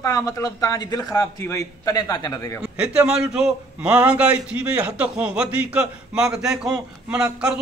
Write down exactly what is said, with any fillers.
ता मतलब ता जी दिल खराब थी वई तने ता चंड ते वियो हिते मां ॾिठो महांगाई थी वई हद खां वधीक मां जंहिंखां माना कर्ज़